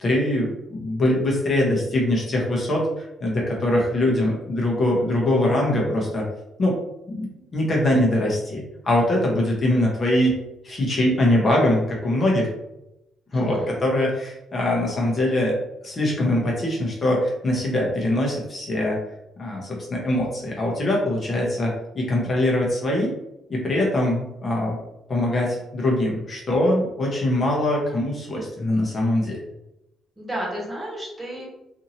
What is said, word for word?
ты бы быстрее достигнешь тех высот, до которых людям друго другого ранга просто, ну, никогда не дорасти. А вот это будет именно твоей фичей, а не багом, как у многих, вот, которые, а, на самом деле слишком эмпатичны, что на себя переносят все, а, собственно, эмоции. А у тебя получается и контролировать свои, и при этом, а, помогать другим, что очень мало кому свойственно на самом деле. Да, ты знаешь, ты